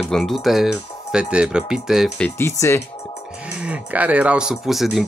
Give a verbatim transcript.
vândute, fete răpite, fetițe care erau supuse din